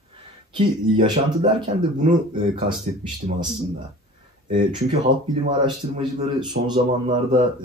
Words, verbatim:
Ki yaşantı derken de bunu e, kastetmiştim aslında. E, çünkü halk bilimi araştırmacıları son zamanlarda